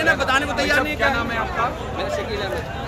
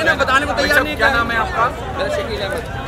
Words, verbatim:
बताने को तैयार नहीं। क्या नाम है आपका? शकील अहमद।